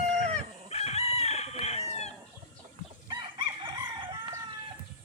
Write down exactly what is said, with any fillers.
(no speech)